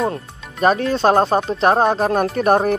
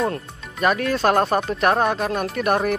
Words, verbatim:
Jadi salah satu cara agar nanti dari